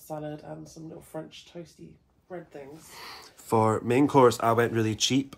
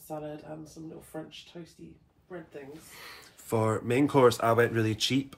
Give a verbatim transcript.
salad and some little French toasty bread things. For main course, I went really cheap.